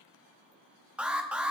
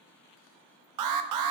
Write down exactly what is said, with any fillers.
(no speech)